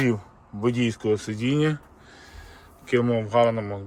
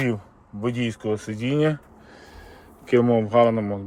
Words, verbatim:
водійського сидіння, кермо в гарному